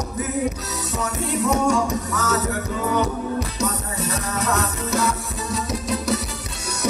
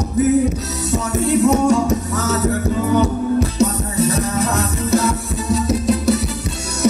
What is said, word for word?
ตอนนี้พ่อมาเถิดน้องมาให้หา